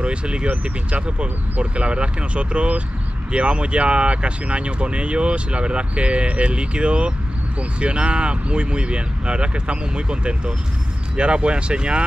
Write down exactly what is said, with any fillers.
Aproveche el líquido antipinchazo porque la verdad es que nosotros llevamos ya casi un año con ellos y la verdad es que el líquido funciona muy muy bien. La verdad es que estamos muy contentos. Y ahora os voy a enseñar